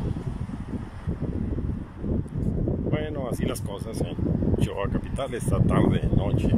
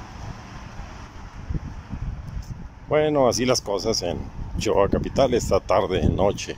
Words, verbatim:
Bueno, así las cosas en Chihuahua capital esta tarde, noche.